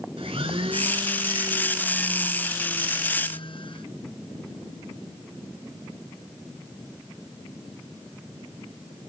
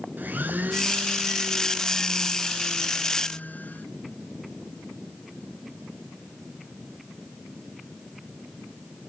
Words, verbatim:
(no speech)